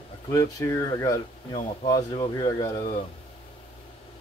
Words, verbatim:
my clips here. I got, you know, my positive over here. I got a